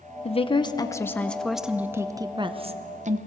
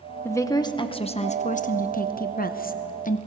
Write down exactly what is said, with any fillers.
The vigorous exercise forced him to take deep breaths, and